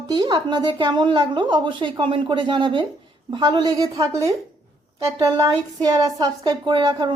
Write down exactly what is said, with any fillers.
আপনাদের কেমন লাগলো অবশ্যই কমেন্ট করে জানাবেন। ভালো লেগে থাকলে একটা লাইক, শেয়ার আর সাবস্ক্রাইব করে রাখার